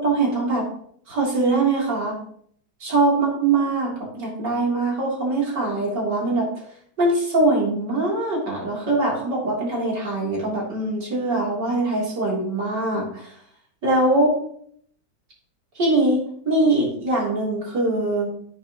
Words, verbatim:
ต้องเห็นต้องแบบขอซื้อได้ไหมคะชอบมากๆแบบอยากได้มากเขาบอกเขาไม่ขายแต่ว่ามันแบบมันสวยมากอะแล้วคือแบบเขาบอกว่าเป็นทะเลไทยต้องแบบอืมเชื่อว่าทะเลไทยสวยมากแล้วทีนี้มีอีกอย่างหนึ่งคือ